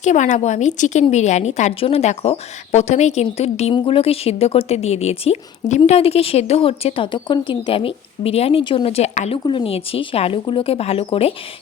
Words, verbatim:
আজকে বানাবো আমি চিকেন বিরিয়ানি। তার জন্য দেখো প্রথমেই কিন্তু ডিমগুলোকে সিদ্ধ করতে দিয়ে দিয়েছি। ডিমটা ওদিকে সেদ্ধ হচ্ছে, ততক্ষণ কিন্তু আমি বিরিয়ানির জন্য যে আলুগুলো নিয়েছি সেই আলুগুলোকে ভালো করে